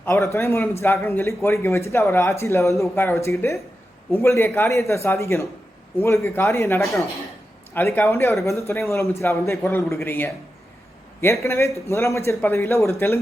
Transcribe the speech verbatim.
அவரை துணை முதலமைச்சர் ஆக்கணும்னு சொல்லி கோரிக்கை வச்சுட்டு அவரை ஆட்சியில் வந்து உட்கார வச்சுக்கிட்டு உங்களுடைய காரியத்தை சாதிக்கணும், உங்களுக்கு காரியம் நடக்கணும், அதுக்காக வேண்டி அவருக்கு வந்து துணை முதலமைச்சராக வந்து குரல் கொடுக்குறீங்க. ஏற்கனவே முதலமைச்சர் பதவியில் ஒரு தெலுங்கு